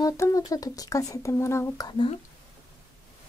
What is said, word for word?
音もちょっと聞かせてもらおうかな。